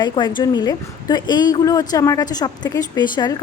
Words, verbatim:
কয়েকজন মিলে। তো এইগুলো হচ্ছে আমার কাছে সব থেকে স্পেশাল।